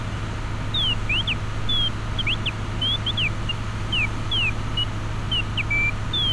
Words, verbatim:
(no speech)